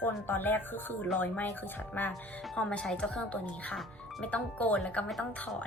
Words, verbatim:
คนตอนแรกคือคือรอยไหม้คือชัดมากพอมาใช้เจ้าเครื่องตัวนี้ค่ะไม่ต้องโกนแล้วก็ไม่ต้องถอด